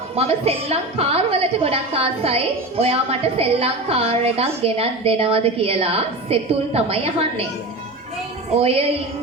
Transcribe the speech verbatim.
මම සෙල්ලම් කාර් වලට ගොඩක් ආසයි. ඔයා මට සෙල්ලම් කාර් එකක් ගෙනත් දෙනවද කියලා සෙතුල් තමයි අහන්නේ. ඔය